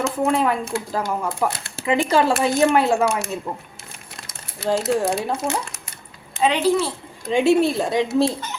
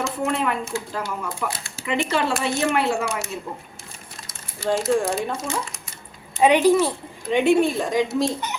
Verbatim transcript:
அப்புறம் ஃபோனே வாங்கி கொடுத்துட்டாங்க அவங்க அப்பா. கிரெடிட் கார்டில் தான் இஎம்ஐயில் தான் வாங்கியிருக்கோம். இது அது என்ன ஃபோனு? ரெடிமி. ரெடிமி இல்லை ரெட்மி.